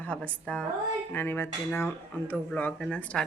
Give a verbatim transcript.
ವಾಸ್ತಾ ನಾನು ಇವತ್ತಿನ ಒಂದು ವ್ಲಾಗನ್ನು ಸ್ಟಾರ್ಟ್